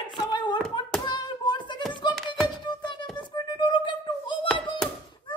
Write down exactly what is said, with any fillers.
समय one point five more seconds. इसको हमने catch two था. I'm just going to do look at two. Oh my God.